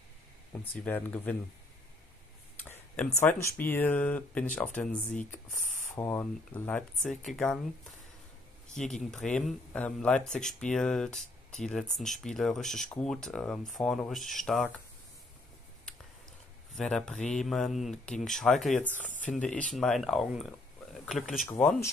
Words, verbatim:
Und sie werden gewinnen. Im zweiten Spiel bin ich auf den Sieg von Leipzig gegangen. Hier gegen Bremen. Ähm, Leipzig spielt die letzten Spiele richtig gut, ähm, vorne richtig stark. Werder Bremen gegen Schalke jetzt, finde ich, in meinen Augen glücklich gewonnen.